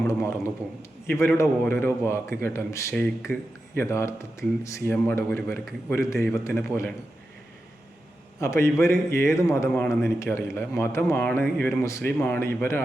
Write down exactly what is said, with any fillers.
നമ്മൾ മറന്നു പോകും. ഇവരുടെ ഓരോരോ വാക്ക് കേട്ടാലും ഷെയ്ഖ് യഥാർത്ഥത്തിൽ സി എം വടവൂരിവർക്ക് ഒരു ദൈവത്തിനെ പോലെയാണ്. അപ്പോൾ ഇവർ ഏത് മതമാണെന്ന് എനിക്കറിയില്ല. മതമാണ്, ഇവർ മുസ്ലിമാണ്, ഇവരാണ്